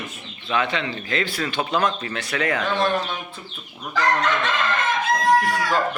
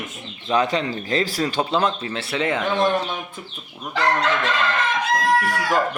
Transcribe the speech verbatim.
Zaten hepsini toplamak bir mesele yani. Hem hayvanların tık tık vurur, devamlı devam etmişler. İkisi de